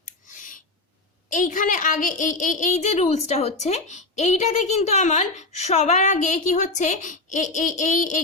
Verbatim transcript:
এইখানে আগে এই এই এই যে রুলসটা হচ্ছে এইটাতে কিন্তু আমার সবার আগে কি হচ্ছে এই এই